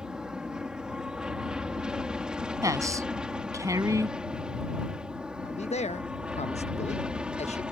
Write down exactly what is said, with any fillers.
Yes. Carrie. Be there. Promise Billy. As you